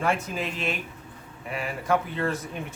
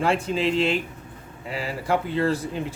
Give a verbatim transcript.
nineteen eighty-eight, and a couple years in between.